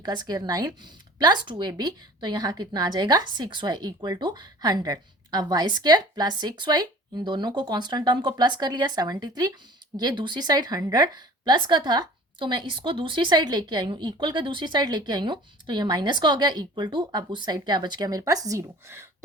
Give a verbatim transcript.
का square nine plus two A B, तो यहाँ कितना आ जाएगा six Y equal two hundred. अब Y square plus six Y, इन दोनों को कांस्टेंट टर्म को प्लस कर लिया सेवेंटी थ्री, ये दूसरी साइड हंड्रेड प्लस का था तो मैं इसको दूसरी साइड लेके आई हूँ, इक्वल का दूसरी साइड लेके आई हूँ, तो ये माइनस का हो गया इक्वल टू, अब उस साइड क्या बच गया मेरे पास जीरो।